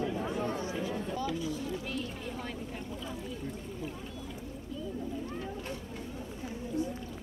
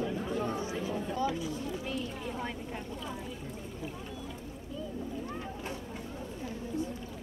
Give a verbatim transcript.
Be behind the camera.